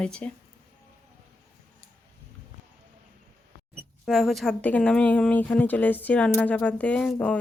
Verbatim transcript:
হয়েছে। দেখো ছাদ থেকে নামে আমি এখানে চলে এসেছি রান্না চাপাতে। তো